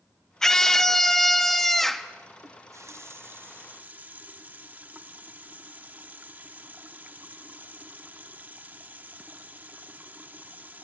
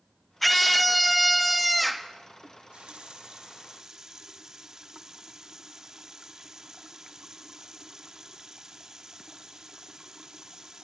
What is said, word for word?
(no speech)